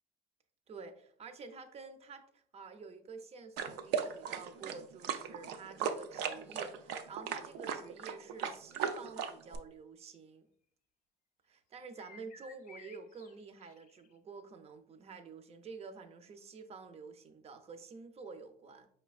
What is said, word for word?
对，而且他跟他啊，有一个线索你有提到过，就是他这个职业，然后他这个职业是西方比较流行，但是咱们中国也有更厉害的，只不过可能不太流行。这个反正是西方流行的，和星座有关。